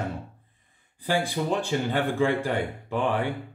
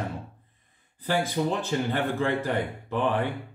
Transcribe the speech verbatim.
Thanks for watching and have a great day. Bye.